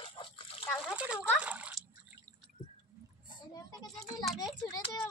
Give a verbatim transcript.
তাল গাছে ঢোকা এখান থেকে যদি লাগে ছুঁড়ে দিয়ে